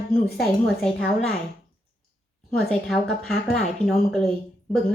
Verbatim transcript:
หนูใส่หัวใส่เท้าหลายหัวใส่เท้ากับพักหลายพี่น้องมันก็เลยเบิ่ง